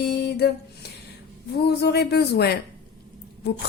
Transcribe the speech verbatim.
Vous aurez besoin, vous